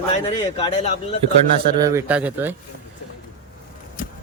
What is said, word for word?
नाही ना रे काढायला आपल्याला इकडनं सर्व विटा घेतोय.